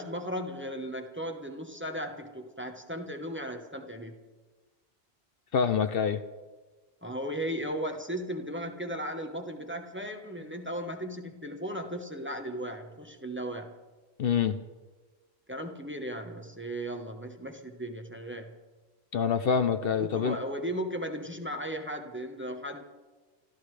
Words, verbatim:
مخرج غير انك تقعد النص ساعه دي على التيك توك، فهتستمتع بيهم يعني هتستمتع بيهم. فاهمك، ايوه. اهو هي هو السيستم دماغك كده، العقل الباطن بتاعك فاهم ان انت اول ما هتمسك التليفون هتفصل العقل الواعي تخش في اللاواعي. امم كلام كبير يعني، بس إيه، يلا ماشي ماشي الدنيا شغال. انا فاهمك، ايوه. طب انت. ودي ممكن ما تمشيش مع اي حد، انت لو حد